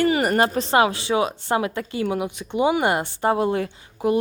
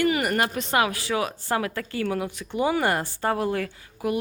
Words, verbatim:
Він написав, що саме такий моноциклон ставили, коли